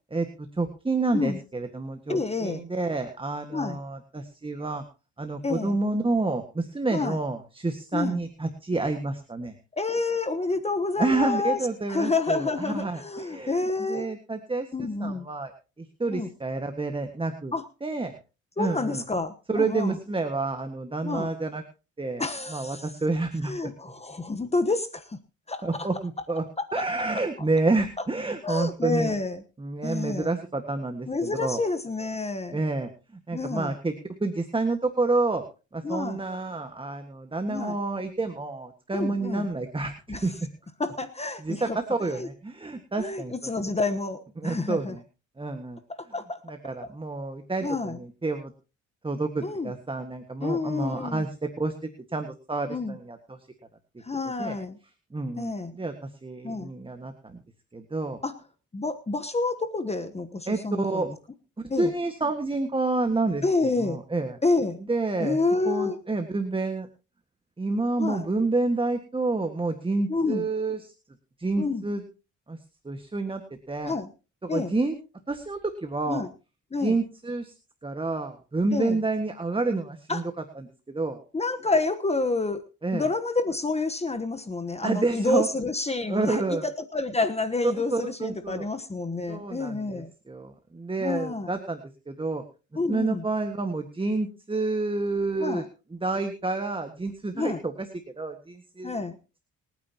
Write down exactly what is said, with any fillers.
えっと、直近なんですうん。けれども、直ええええ。近で、あはい。の、私は、あの、子ええ。供の娘はい。の出産うん。に立ち会いましたね。ええ、おめでとうございありがとうごます。ざいます。はい。へえ。で、立ち会い出うんうん。産は、いひとりうん。しか選べれなくっあ、て、うそうなんんうん。ですか。それでうんうん。娘は、あの、旦うん。那じゃなくて、まあ、私を選んだんですね。ほんとですか？ほんと。ね、ほんとに。ええ、えね、珍え。しいパターンなんです珍けど。しいですね。ええ。なんか、まあ、うん。結局実際のところ、ま、そんはい。な、あの、旦那はい。がいても使い物にうんうん。なんないからっていうことで。実際、ま、いや、そうよね。確かにそう。いつの時代も。うん、そうね。うんうん。だからもう痛いとこはい。に手を届くってうん。かさ、なんかうもう、あ、もう、あんうんうん。あしてこうしてってちゃんと伝わるうん。人にやって欲しいからっていうことで、はい。うんうん。ええ。で、私はい。にがなったんですけど。あ、ば場所はどこでのご出えっ産だったんと、ですか？普通ええ。に産婦人科なんでえすけどえも、ええ。ええ。ええ。へで、そこえ。ええ、分娩今もうはい。分娩台と、もう陣うん。痛室陣うん。痛あ、室と一緒になってて、はい。だから、ええ。じん私の時は、はい。ええ。陣痛室から分娩ええ。台に上がるのがしんあ、どかったんですけど。なんかよくええ。ドラマでもそういうシーンありますもんね。ああ、の、移でしょ。動するシーンみたい、いうん。たたたみたいなね、移動すそうそうるシーンとかありそうそう。ますもんね。ええそうなんでええ。すよ。で、はい。だったんですけど、娘のうんうん。場合はもう陣痛はい。台から陣痛台っはい。ておかしいけど、じんすええ。